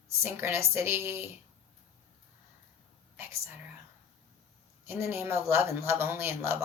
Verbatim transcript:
synchronicity, et cetera. In the name of love and love only and love